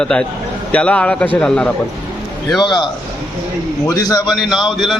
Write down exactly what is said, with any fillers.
आहेत त्याला आळा कसे घालणार आपण? हे बघा, मोदी साहेबांनी नाव दिलं